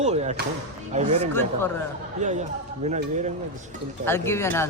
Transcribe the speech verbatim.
Oh, at home. I wear them. Good for. Uh, yeah, yeah. When I wear them, it's full. I'll give you another.